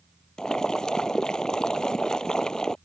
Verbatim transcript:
(no speech)